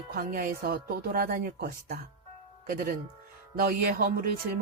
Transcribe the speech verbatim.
광야에서 또 돌아다닐 것이다. 그들은 너희의 허물을 짊어